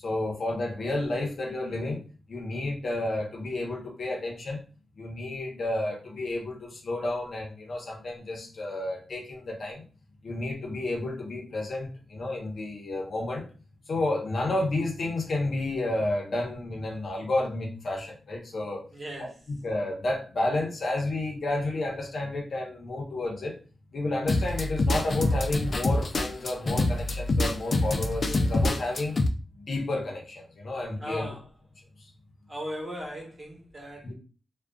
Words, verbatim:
So for that real life that you're living, you need uh, to be able to pay attention. You need uh, to be able to slow down and you know sometimes just uh, take in the time. You need to be able to be present, you know, in the uh, moment. So none of these things can be uh, done in an algorithmic fashion, right? So I think, Yes. uh, that balance, as we gradually understand it and move towards it, we will understand it is not about having more friends or more connections or more followers. It is about having deeper connections, you know, and real Ah, relationships. however, I think that